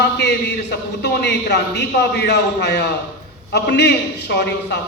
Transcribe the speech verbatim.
के वीर सपूतों ने क्रांति का बीड़ा उठाया, अपने शौर्य